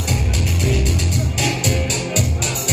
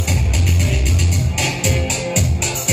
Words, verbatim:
(no speech)